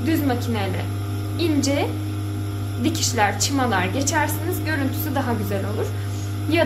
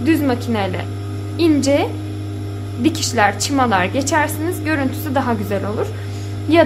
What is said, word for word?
düz makineyle ince dikişler, çımalar geçersiniz. Görüntüsü daha güzel olur.